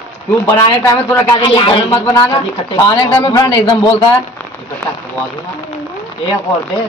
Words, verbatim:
तू बनाने टाइम में थोड़ा क्या घर में मत बनाना, खाने टाइम में फ्रेंड एकदम बोलता है। एक और दे